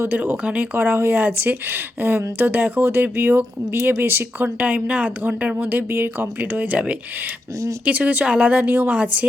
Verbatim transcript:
ওদের ওখানে করা হয়ে আছে। তো দেখো ওদের বিয়ে বিয়ে বেশিক্ষণ টাইম না, আধ ঘন্টার মধ্যে বিয়ে কমপ্লিট হয়ে যাবে। কিছু কিছু আলাদা নিয়ম আছে।